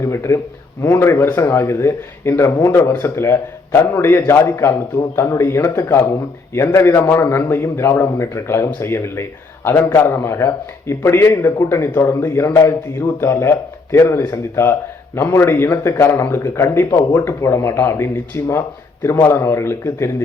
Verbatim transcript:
பெற்று மூன்றரை வருஷம் ஆகிறது. இந்த மூன்றரை வருஷத்துல தன்னுடைய ஜாதி காரணத்தும் தன்னுடைய இனத்துக்காகவும் எந்த விதமான நன்மையும் திராவிட முன்னேற்ற கழகம் செய்யவில்லை. அதன் காரணமாக இப்படியே இந்த கூட்டணி தொடர்ந்து இரண்டாயிரத்தி இருபத்தி ஆறுல தேர்தலை சந்தித்தா நம்மளுடைய இனத்துக்காரன் நம்மளுக்கு கண்டிப்பா ஓட்டு போட மாட்டான் அப்படின்னு நிச்சயமா திருமாவளவன் அவர்களுக்கு தெரிந்து